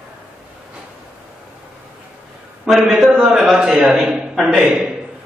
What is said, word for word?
మరి మెథడ్ ద్వారా ఎలా చేయాలి అంటే